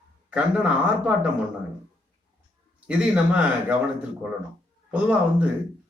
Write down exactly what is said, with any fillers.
கண்டன ஆர்ப்பாட்டம் பண்ணாங்க. இதையும் நம்ம கவனத்தில் கொள்ளணும். பொதுவாக வந்து